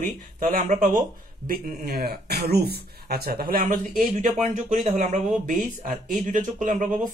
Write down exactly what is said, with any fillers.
করি তাহলে আমরা পাবো রুফ। আচ্ছা, তাহলে আমরা যদি এই দুইটা পয়েন্ট যোগ করি তাহলে আমরা পাবো বেস, আর এই দুইটা যোগ করলে আমরা পাবো